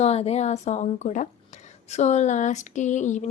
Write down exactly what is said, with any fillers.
So అదే ఆ song కూడా. సో లాస్ట్‌కి ఈవినింగ్